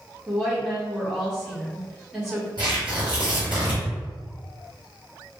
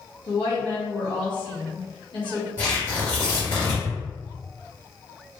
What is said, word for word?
The white men were all seamen, and so